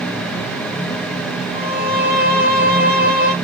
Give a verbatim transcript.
(no speech)